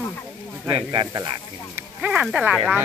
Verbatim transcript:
เรื่องการตลาดที่นี่ถ้าทำตลาดเรา